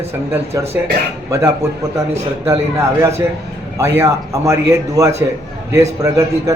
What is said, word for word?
સંદલ ચડશે, બધા પોતપોતાની શ્રદ્ધા લઈને આવ્યા છે. અહીંયા અમારી એ જ દુઆ છે, દેશ પ્રગતિ કરે.